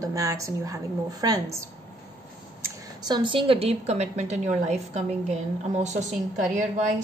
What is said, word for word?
the max and you're having more friends. So I'm seeing a deep commitment in your life coming in. I'm also seeing career-wise,